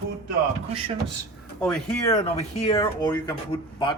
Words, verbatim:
put uh, cushions over here and over here, or you can put back